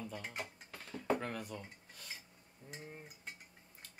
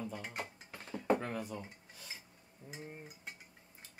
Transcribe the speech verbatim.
한다 그러면서 음